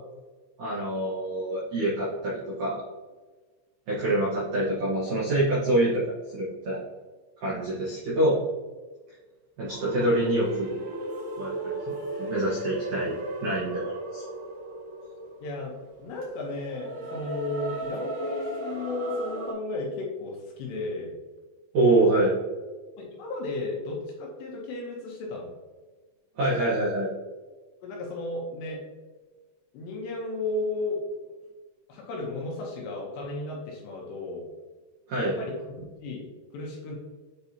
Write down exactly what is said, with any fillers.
あの、家買ったりとか、え、車買ったりとか、まあ、その生活を豊かにするみたいな感じですけど、ちょっと手取りによくはやっぱり目指していきたいラインではあります。いや、なんかね、その、山本さんのその考え結構好きで、おお、はい。ま今までどっちかっていうと軽蔑してたの。はいはいはいはい。なんかそのね、人間を測る物差しがお金になってしまうと、はい。やっぱり苦しい、苦しく